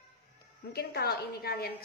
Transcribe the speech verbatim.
Mungkin kalau ini kalian